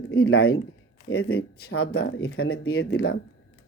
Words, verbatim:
এই লাইন এই যে সাদা এখানে দিয়ে দিলাম,